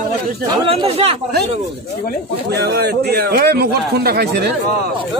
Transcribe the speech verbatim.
মুখত খুন্দা খাইছে ৰে।